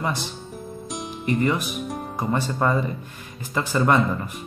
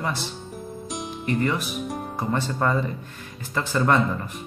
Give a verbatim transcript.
más. Y Dios, como ese Padre, está observándonos.